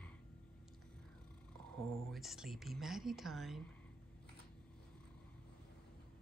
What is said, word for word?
Oh, it's Sleepy Maddie time.